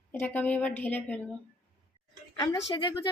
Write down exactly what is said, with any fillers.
এটাকে আমি এবার ঢেলে ফেলবো। আমরা সেজে গুজে